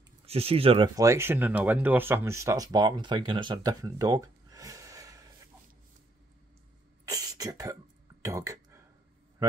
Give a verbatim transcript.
She sees a reflection in a window or something, she starts barking, thinking it's a different dog. Stupid dog.